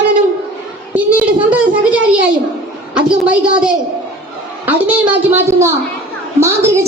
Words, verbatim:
പിന്നീട് സന്തത സഹചാരിയായും അധികം വൈകാതെ അടിമയുമാക്കി മാറ്റുന്ന മാതൃക